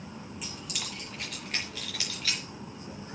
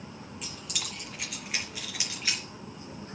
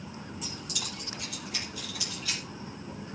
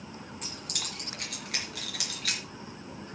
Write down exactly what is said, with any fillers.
(no speech)